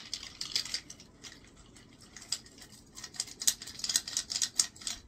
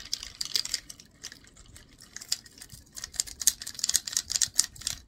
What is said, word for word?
(no speech)